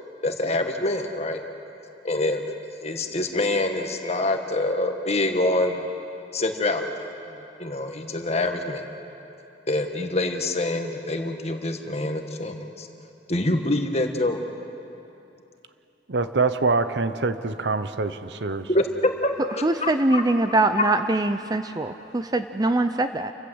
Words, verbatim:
That's the average man, right? And if it's, this man is not uh, big on sensuality, you know, he's just an average man, that these ladies saying that they would give this man a chance. Do you believe that, Joe? That's, that's why I can't take this conversation seriously. Who said anything about not being sensual? Who said? No one said that.